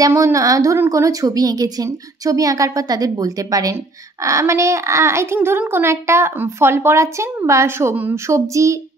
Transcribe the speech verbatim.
যেমন ধরুন কোনো ছবি এঁকেছেন, ছবি আঁকার পর তাদের বলতে পারেন, মানে আই থিঙ্ক ধরুন কোনো একটা ফল পড়াচ্ছেন বা সবজি